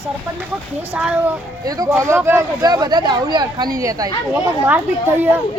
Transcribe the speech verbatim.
સરપંચ કો કેસ આવ્યો એ તો ખબર પડે બધા દારૂ અરખાની રહેતા એ તો મારપીટ થઈ